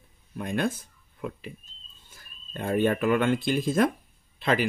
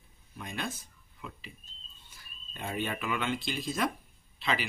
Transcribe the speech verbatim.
minus fourteen আৰু ইয়াৰ তলত আমি কি লিখি যাম thirteen